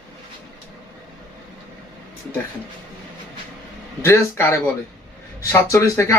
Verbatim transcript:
দেখেন ড্রেস কারে বলে, সাতচল্লিশ থেকে